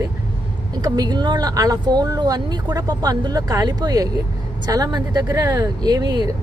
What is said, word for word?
ఇంకా మిగిలిన వాళ్ళ వాళ్ళ ఫోన్లు అన్నీ కూడా పాప అందులో కాలిపోయాయి. చాలామంది దగ్గర ఏమీ